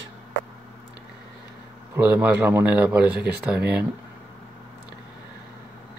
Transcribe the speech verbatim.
Por lo demás la moneda parece que está bien.